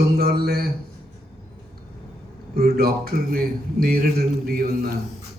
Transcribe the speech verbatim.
ബംഗാളിലെ ഒരു ഡോക്ടറിന് നേരിടേണ്ടി വന്ന